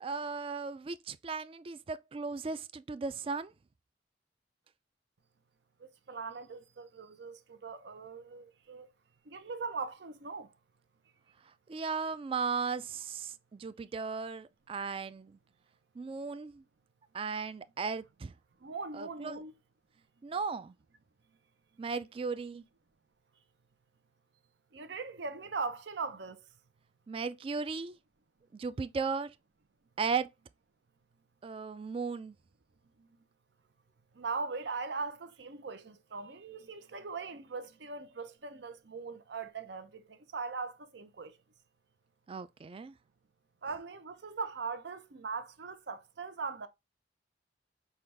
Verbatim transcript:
Uh, which planet is the closest to the sun? Which planet is the closest to the Earth? Give me some options, no? Yeah, Mars, Jupiter, and Moon and Earth. Moon, Uh, moon, clo- moon. no, Mercury, You didn't give me the option of this. Mercury, Jupiter, Earth, uh, Moon. Now wait, I'll ask the same questions from you. You seems like very interested. You're interested in this moon, earth, and everything. So I'll ask the same questions. Okay. Tell me, which is the hardest natural substance on the